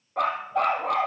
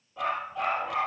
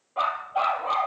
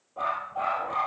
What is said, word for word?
(no speech)